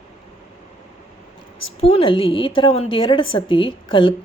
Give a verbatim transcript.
ಸ್ಪೂನಲ್ಲಿ ಈ ಥರ ಒಂದು ಎರಡು ಸತಿ ಕಲ್